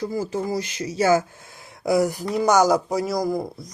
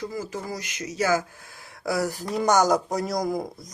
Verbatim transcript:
Чому? Тому що я знімала по ньому